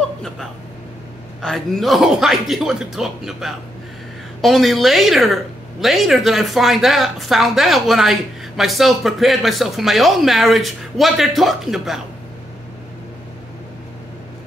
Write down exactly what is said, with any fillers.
talking about. I had no idea what they're talking about. Only later, later did I find out, found out when I myself prepared myself for my own marriage what they're talking about.